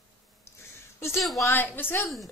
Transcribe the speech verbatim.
Hvis det er Y, hvis han